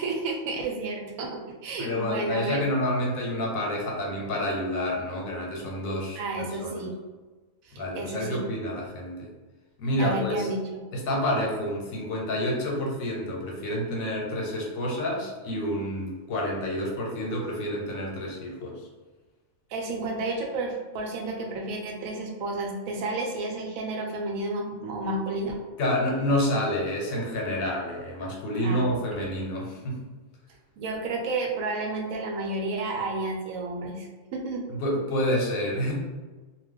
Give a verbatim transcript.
Es cierto. Pero a a Bueno, ella que bueno. normalmente hay una pareja también para ayudar, ¿no? Que normalmente son dos Ah, eso personas. sí, Vale, pues a eso ver qué sí. opina la gente. A Mira, ver qué han pues dicho. está parejo, un cincuenta y ocho por ciento prefieren tener tres esposas y un cuarenta y dos por ciento prefieren tener tres hijos. El cincuenta y ocho por por ciento que prefiere tres esposas, ¿te sale si es el género femenino o ma- o masculino? Claro, no, no sale, es en general, eh, masculino o Ah, femenino. yo creo que probablemente la mayoría hayan sido hombres. Pu- puede ser.